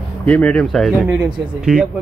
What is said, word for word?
ये medium size है, medium size है।